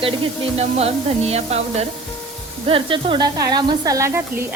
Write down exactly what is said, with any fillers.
कड घेतली नमक, धनिया पावडर, घरचा थोडा काळा मसाला घातली